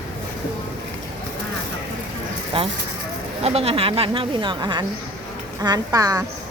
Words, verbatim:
ไปมาเบิ่งอาหารบ้านเฮาพี่น้องอาหารอาหารป่า